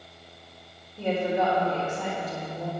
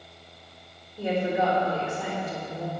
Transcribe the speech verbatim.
He had forgotten the excitement of the moment.